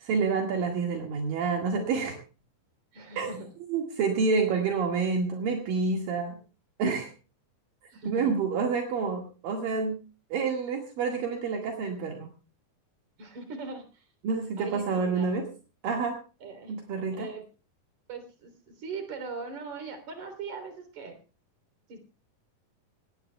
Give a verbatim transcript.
se levanta a las diez de la mañana, o sea, te- se tira en cualquier momento, me pisa, me empu- o sea, como, o sea, él es prácticamente la casa del perro. No sé si te ha Ahí pasado alguna está. vez. Ajá, con tu Eh, perrita. eh, pues sí, pero no, ella, bueno, sí, a veces que sí,